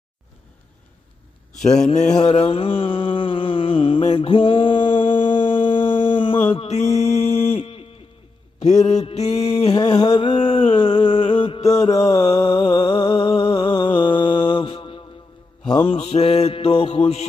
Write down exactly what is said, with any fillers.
सहने हरम में घूमती फिरती है हर तरफ, हमसे तो खुश